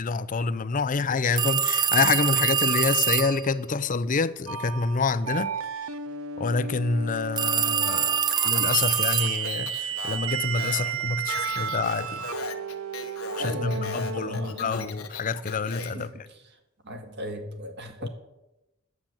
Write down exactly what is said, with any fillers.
طالب ممنوع اي حاجه يعني فاهم. اي حاجه من الحاجات اللي هي السيئه اللي كانت بتحصل ديت كانت ممنوعه عندنا. ولكن آه، للاسف يعني لما جيت المدرسه الحكومه اكتشفت ان ده عادي، شتم من الاب والام بقى وحاجات كده وقله ادب يعني. طيب